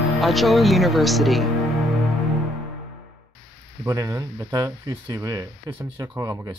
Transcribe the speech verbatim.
Achoa University. 이번에는 메타휴스틱을 시스템 시작하고 가보겠습니다.